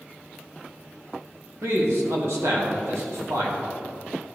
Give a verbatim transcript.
Please understand that this is final.